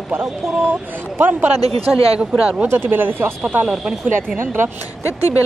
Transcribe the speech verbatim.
परम्परा परम्परादेखि चलिआएको कुराहरू हो। जति बेलादेखि अस्पतालहरू पनि खुलेका थिएनन् र त्यति बेला